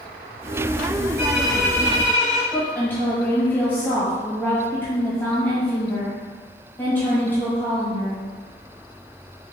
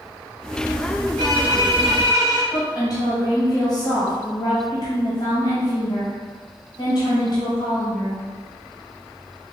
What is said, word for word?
Cook until a grain feels soft when rubbed between the thumb and finger, then turn into a colander.